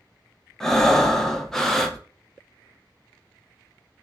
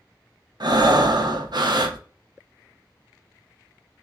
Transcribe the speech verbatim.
(no speech)